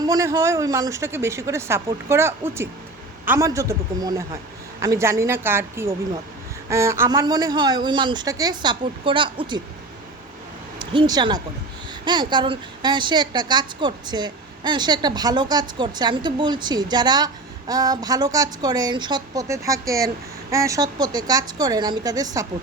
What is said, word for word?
মনে হয় ওই মানুষটাকে বেশি করে সাপোর্ট করা উচিত, আমার যতটুকু মনে হয়। আমি জানি না কার কী অভিমত, আমার মনে হয় ওই মানুষটাকে সাপোর্ট করা উচিত, হিংসা না করে। হ্যাঁ, কারণ সে একটা কাজ করছে, হ্যাঁ সে একটা ভালো কাজ করছে। আমি তো বলছি যারা ভালো কাজ করেন, সৎ পথে থাকেন, সৎ পথে কাজ করেন, আমি তাদের সাপোর্ট